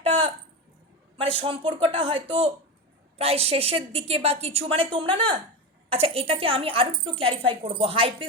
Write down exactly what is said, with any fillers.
একটা মানে সম্পর্কটা হয়তো প্রায় শেষের দিকে বা কিছু, মানে তোমরা না, আচ্ছা এটাকে আমি আরও একটু ক্ল্যারিফাই করবো। হাই